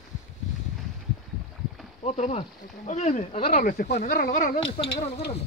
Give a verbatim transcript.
Otro más. Otro más. Viene, agárralo ese Juan, agárralo, agárralo, Juan, agárralo, agárralo.